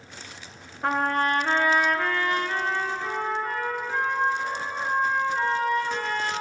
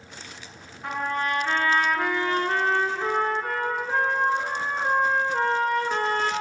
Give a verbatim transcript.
(no speech)